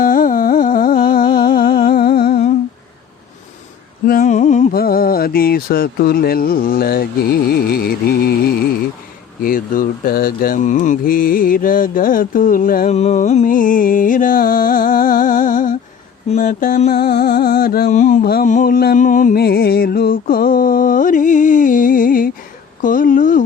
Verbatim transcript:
రంభాది సతులెల్లగీరి ఎదుట గంభీర గతులను మీరా నటనారంభములను మేలు కోరి కొలు